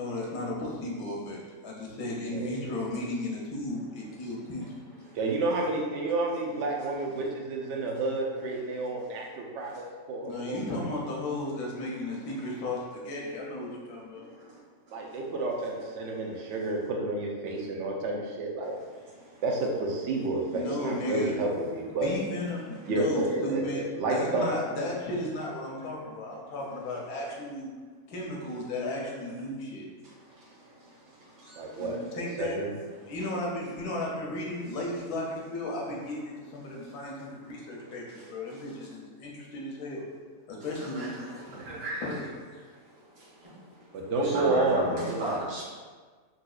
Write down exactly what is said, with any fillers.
No, that's not a placebo effect. I just said in vitro, meaning in a tube, it kills cancer. Yeah, you know how many, you know how many black women witches is in the hood creating their own natural products for? No, you talking about the hoes that's making the secret sauce spaghetti. I know what you're talking about. Like, they put all types of cinnamon and sugar, put it on your face and all types of shit. Like, that's a placebo effect. No, it's not really helping you. But even, you know, no, stupid. Like that's not, that shit is not what I'm talking about. I'm talking about actual chemicals that actually do shit. Like what? Take that. You know what I've been, you know what I've been reading lately, Glockenspiel? I've been getting into some of the scientific research papers, bro. That bitch is interesting as hell. Especially. But don't show all our lives.